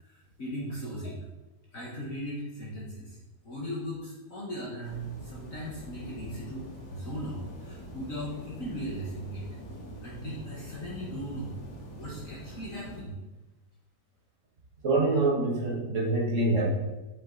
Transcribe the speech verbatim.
Reading something. I have to read it sentences. Audiobooks, on the other hand, sometimes make it easy to zone out without even realizing it until I suddenly don't know what's actually happening. Zoning out different, definitely help.